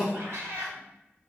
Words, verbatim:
(no speech)